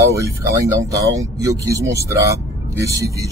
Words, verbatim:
Ele fica lá em downtown e eu quis mostrar esse vídeo